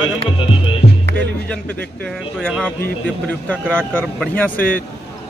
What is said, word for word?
आज हम लोग टेलीविज़न पे देखते हैं तो यहाँ भी देव प्रतियोगिता करा कर बढ़िया से